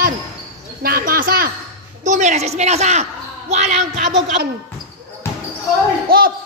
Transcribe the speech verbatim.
Napasa. Tumira si Espinosa. Walang kabog-kabog. Op!